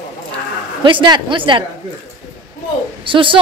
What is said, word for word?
Who's that? Who's that? Suso.